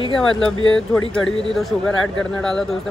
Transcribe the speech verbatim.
ठीक है, मतलब ये थोड़ी कड़वी थी तो शुगर ऐड करने डाला तो उसने